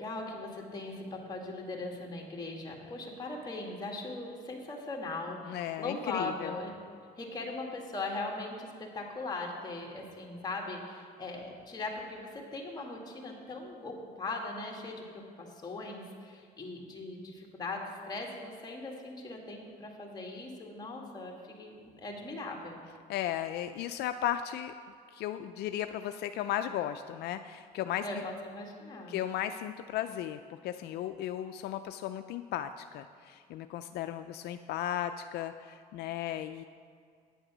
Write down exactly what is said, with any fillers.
legal que você tem esse papel de liderança na igreja. Poxa, parabéns, acho sensacional, É, é incrível. louvável. Requer uma pessoa realmente espetacular ter, assim, sabe? É, tirar, porque você tem uma rotina tão ocupada, né? Cheia de preocupações e de dificuldades, estresse, e você ainda assim tira tempo para fazer isso. Nossa, fiquei, é admirável. É, é, isso é a parte que eu diria para você que eu mais gosto, né? Que eu mais É, me posso que imaginar. eu mais sinto prazer, porque assim, eu, eu sou uma pessoa muito empática. Eu me considero uma pessoa empática, né? E